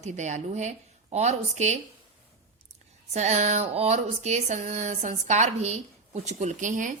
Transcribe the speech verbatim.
ही दयालु है और उसके और उसके संस्कार भी उच्च कुल के हैं।